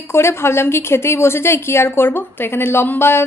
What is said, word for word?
করে ভাবলাম কি খেতেই বসে যাই, কি আর করব। তো এখানে লম্বা